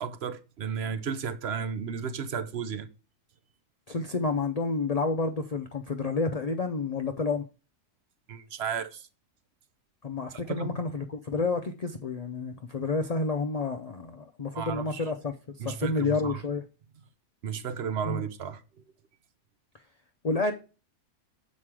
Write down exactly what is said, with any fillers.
اكتر، لان يعني تشيلسي هت... بالنسبه لتشيلسي هتفوز يعني. تشيلسي ما هم عندهم بيلعبوا برضو في الكونفدرالية تقريبا ولا طلعوا؟ مش عارف. هم افتكر ان هم اعتقد. كانوا في الكونفدرالية واكيد كسبوا، يعني الكونفدرالية سهلة وهم ما المفروض ان هم فرقة اعرفش، صرف مش صارفين فاكر مليار بصراحه، وشوية. مش فاكر المعلومه دي مم. بصراحه. والاهلي